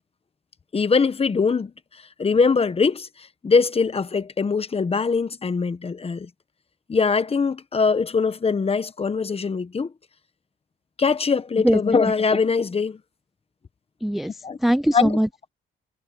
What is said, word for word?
Even if we don't remember dreams, they still affect emotional balance and mental health. Yeah, I think uh, it's one of the nice conversation with you. Catch you up later. Bye bye. Have a nice day. Yes. Thank you so much.